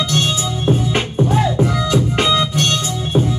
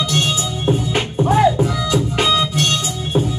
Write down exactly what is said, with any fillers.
(no speech)